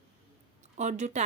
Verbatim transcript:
और जो